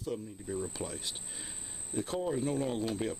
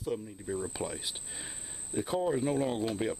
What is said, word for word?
Both of them need to be replaced. The car is no longer going to be a